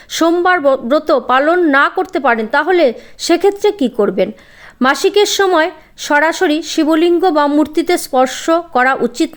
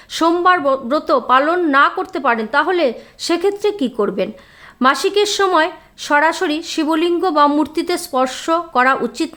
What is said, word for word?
সোমবার ব্রত পালন না করতে পারেন তাহলে সেক্ষেত্রে কি করবেন? মাসিকের সময় সরাসরি শিবলিঙ্গ বা মূর্তিতে স্পর্শ করা উচিত